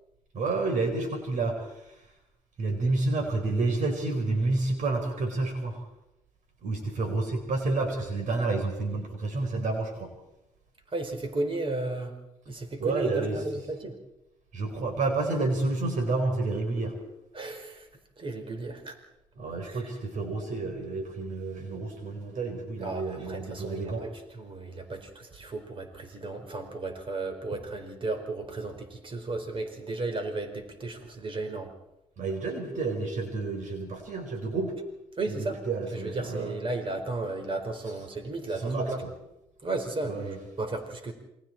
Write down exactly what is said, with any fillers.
Ouais, ouais, il a aidé, je crois qu'il a, il a démissionné après des législatives ou des municipales, un truc comme ça, je crois. Où il s'était fait rosser. Pas celle-là, parce que c'est les dernières, ils ont fait une bonne progression, mais celle d'avant, je crois. Ah, il s'est fait cogner. Euh... Il s'est fait cogner. Ouais, législative. Je crois. Pas, pas celle de la dissolution, celle d'avant, c'est les régulières. Les régulières. Ouais, je crois qu'il s'était fait rosser. Il avait pris une, une rousse monumentale et du coup, il a. Ah, après, de toute façon, il n'a pas du tout. Il n'a pas du tout ce qu'il faut pour être président, enfin pour être, euh, pour être un leader, pour représenter qui que ce soit. Ce mec, c'est déjà, il arrive à être député, je trouve que c'est déjà énorme. Bah, il est déjà député, il est chef de, chef de parti, hein, chef de groupe. Oui, c'est ça. Je veux dire, c'est, là, il a atteint, il a atteint son, ses limites. Là, son max. Ouais, c'est ça. Ouais. On va faire plus que